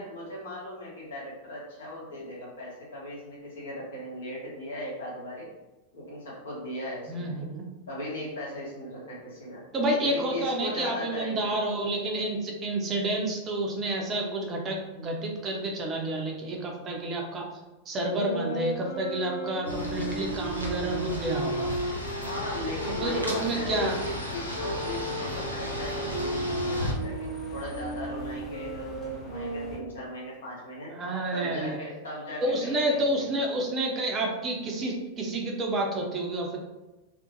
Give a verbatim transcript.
मुझे मालूम है कि डायरेक्टर अच्छा वो दे देगा पैसे, कभी इसने किसी के रखे नहीं, लेट दिया है एक आध बारी, लेकिन सबको दिया है इसने, हम्म। कभी नहीं पैसे इसने रखा किसी का। तो भाई एक लेकिन होता है ना इसको कि आप ज्यादा टाइम ईमानदार हो, लेकिन इंसिडेंट्स तो उसने ऐसा कुछ घटक घटित करके चला गया, लेकिन एक हफ्ता के लिए आपका सर्वर बंद है, एक हफ्ता के लिए आपका कंप्लीटली काम वगैरह रुक गया होगा, हाँ तो लेकिन फिर भाई उसमें क्या। इसको इसको तो ऐसा ही लगता है कि थोड़ा ज्यादा रुलाएंगे, घुमाएंगे तीन चार महीने पाँच महीने, अरे तब अरे, जाके तब तो जाके उसने कहीं तो उसने उसने कहीं आपकी किसी किसी की तो बात होती होगी ऑफिस